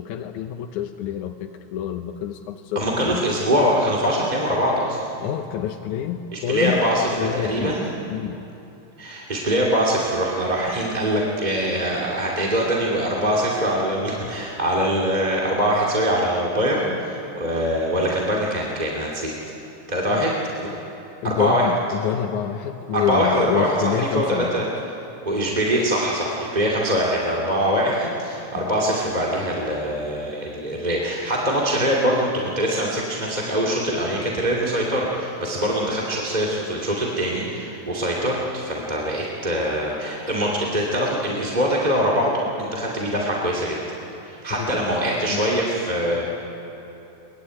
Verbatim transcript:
وكان قبلها ماتش اشبيليه لو فاكر اللي هو لما كان خمسة صفر. هم كانوا في اسبوع كانوا في عشرة ايام ورا بعض اصلا. اه كان اشبيليه اشبيليه أربعة صفر تقريبا. اشبيليه أربعة صفر رحنا رايحين قال لك آه، هتعيدوها تاني أربعة صفر على ال على ال أربعة واحد سوري على بايرن و- ولا كان بايرن كان كام انا نسيت تلاتة واحد أربعة واحد البايرن أربعة واحد أربعة واحد أربعة واحد صح واشبيليه فيكم خمسة واحد. ثلاثة واشبيليه صح صح اشبيليه خمسة واحد أربعة واحد أربعة صفر بعديها ال- ال- الريال. حتى ماتش الريال برضه انت كنت لسه ما مسكتش نفسك قوي الشوط الاولاني كانت الريال مسيطره بس برضه انت خدت شخصيه في الشوط الثاني وسيطرت فانت بقيت آه، الماتش انت التلات- الاسبوع ده كده ورا بعضه انت خدت بيه دفعه كويسه جدا حتى لما وقعت شويه في